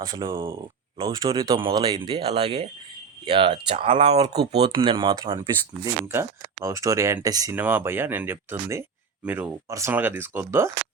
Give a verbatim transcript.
అసలు లవ్ స్టోరీతో మొదలైంది. అలాగే యాహ్! చాలా వరకు పోతుందని మాత్రం అనిపిస్తుంది ఇంకా. లవ్ స్టోరీ అంటే సినిమా భయ్యా నేను చెప్తుంది. మీరు పర్సనల్‌గా తీసుకోవద్దు.